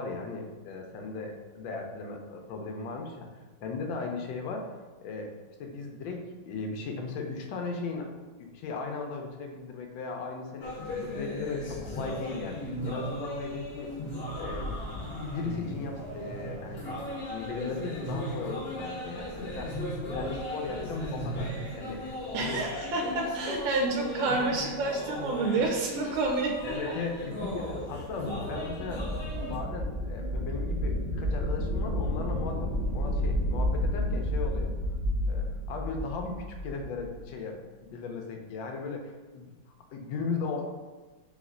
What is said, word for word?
Yani, eee, sende de erteleme, eee, problemin varmış ya, bende de aynı şey var. Eee, işte, biz direkt, eee, bir şey mesela üç tane şeyin şeyi aynı anda rutine bindirmek veya aynı sene rutine bindirmek çok kolay değil yani. En azından bu hedefini, eee, birisi için yap eee, hani, belirlemek daha kolay olur bence yani. Mesela ben spor yapacağım, o kadar. Yani, eee Yani, çok karmaşıklaştırma mı diyorsun konuyu? Evet, evet, kesinlikle. Hatta ben mesela bazen, eee, benim gibi birkaç arkadaşım var, onlarla muhatap muha şey, muhabbet ederken şey oluyor, eee, "Abi, böyle daha mı küçük hedeflere şey yap belirlesek?" Yani, böyle günümüzde o